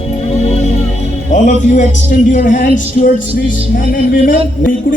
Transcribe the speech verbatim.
All of you extend your hands towards these men and women.